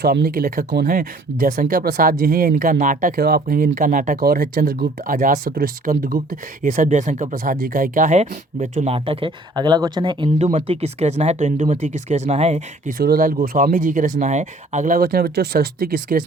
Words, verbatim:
स्वामी के लेखक कौन है? जयशंकर प्रसाद जी हैं। इनका नाटक है, आप कहेंगे इनका नाटक और है चंद्रगुप्त, अजातशत्रु, स्कंदगुप्त, ये सब जयशंकर प्रसाद जी का है। क्या है बच्चों? नाटक है। अगला क्वेश्चन है इंदुमती किसकी रचना है? तो इंदुमती किसकी रचना है? किशोरीलाल गोस्वामी जी की रचना है। अगला क्वेश्चन है बच्चों सरस्वती किसकी